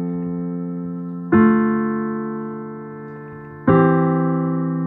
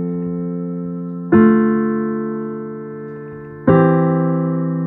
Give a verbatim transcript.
(no speech)